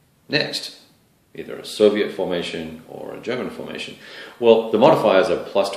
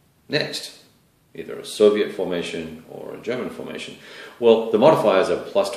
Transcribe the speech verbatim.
next, either a Soviet formation or a German formation? Well, the modifiers are plus